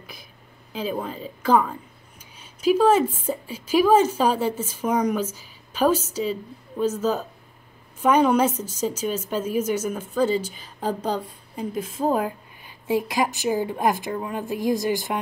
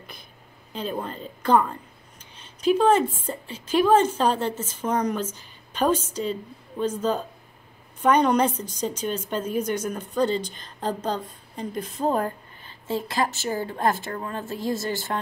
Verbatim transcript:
and it wanted it gone. People had people had thought that this form was posted was the final message sent to us by the users in the footage above and before they captured after one of the users found